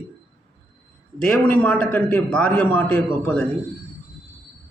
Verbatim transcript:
దేవుని మాట కంటే భార్య మాటే గొప్పదని,